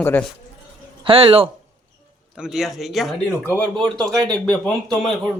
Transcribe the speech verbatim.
કરે હેલો તમે તૈયાર થઈ ગયા ગાડીનું કવર બોર્ડ તો કાઢે બે પંપ તો મેં